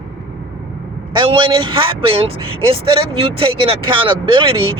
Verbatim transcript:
And when it happens, instead of you taking accountability